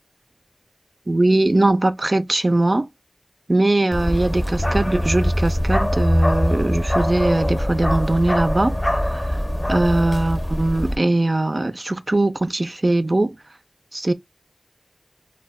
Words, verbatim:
Oui, non, pas près de chez moi, mais euh, il y a des cascades, de jolies cascades. Euh, je faisais euh, des fois des randonnées là-bas. Euh, et euh, surtout quand il fait beau, c'est